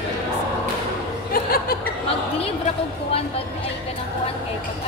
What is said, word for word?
Mag-libre akong kuwan, bag ay ka ng kuwan kay pag